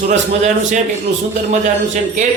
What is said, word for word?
સરસ મજાનું છે, કેટલું સુંદર મજાનું છે, કે